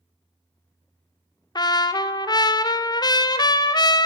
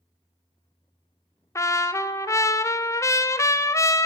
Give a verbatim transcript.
(no speech)